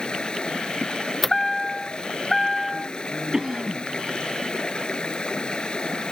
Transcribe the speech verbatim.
(no speech)